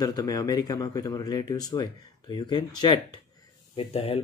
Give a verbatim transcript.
જો તમે અમેરિકામાં કોઈ તમારા રિલેટિવ્સ હોય તો you can chat with the help